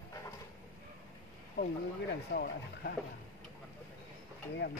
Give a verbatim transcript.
Không như cái đằng sau lại khác là thế em